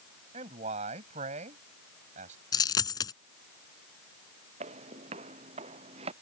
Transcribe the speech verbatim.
And why, pray? Asked